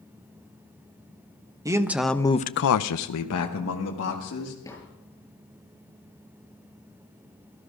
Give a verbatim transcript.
He and Tom moved cautiously back among the boxes.